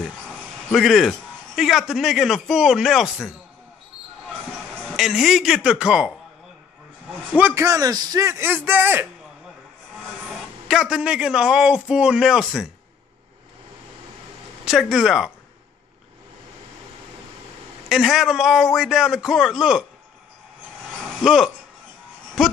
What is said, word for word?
Look at this. He got the nigga in the full Nelson. And he get the call. What kind of shit is that? Got the nigga in the whole full Nelson. Check this out. And had him all the way down the court. Look. Look.